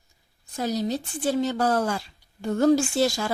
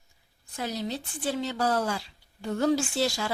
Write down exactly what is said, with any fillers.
Сәлеметсіздер ме балалар? Бүгін бізде жарыс